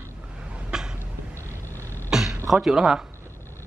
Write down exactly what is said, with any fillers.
Khó chịu lắm hả?